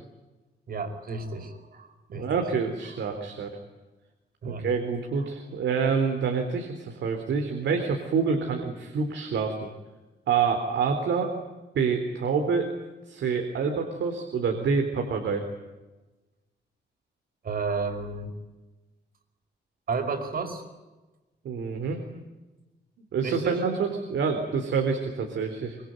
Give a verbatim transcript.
Ja, richtig, Ja, richtig. okay, stark, stark. Ja. Okay, gut, gut. Ähm, dann hätte ich jetzt eine Frage für dich. Welcher Vogel kann im Flug schlafen? A. Adler, B. Taube, C. Albatros oder D. Papagei? Ähm, Albatros, Mhm. Ist das deine richtig? Antwort? Ja, das wäre richtig tatsächlich.